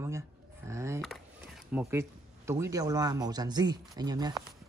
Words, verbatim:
nha. Đấy. Một cái túi đeo loa màu dàn di anh em nhé.